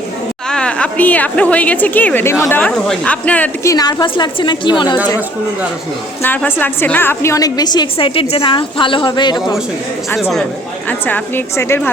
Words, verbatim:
আপনি আপনার হয়ে গেছে কি ডেমো দেওয়া? আপনার কি নার্ভাস লাগছে না কি মনে হচ্ছে? নার্ভাস লাগছে না, আপনি অনেক বেশি এক্সাইটেড যে না ভালো হবে এরকম? আচ্ছা আচ্ছা, আপনি এক্সাইটেড।